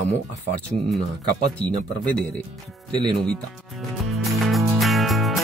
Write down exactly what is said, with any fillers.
andiamo a farci una capatina per vedere tutte le novità.